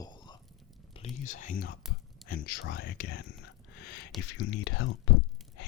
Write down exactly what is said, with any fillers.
Please hang up and try again. If you need help,